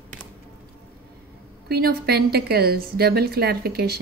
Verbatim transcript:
Queen of Pentacles, double clarification.